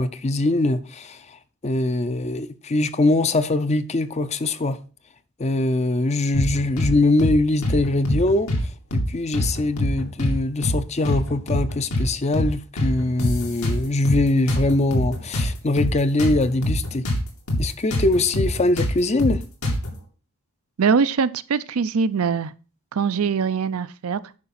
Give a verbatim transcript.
la cuisine euh, et puis je commence à fabriquer quoi que ce soit. Euh, je, je- je me mets une liste d'ingrédients et puis j'essaie de, de- de sortir un repas un peu spécial que je vais vraiment me régaler à déguster. Est-ce que tu es aussi fan de la cuisine? Ben oui, je fais un petit peu de cuisine euh, quand j'ai rien à faire.